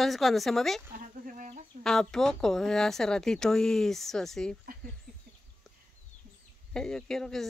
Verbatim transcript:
Entonces cuando se mueve, ajá, se mueve más. ¿A poco? Hace ratito hizo así. Yo quiero que se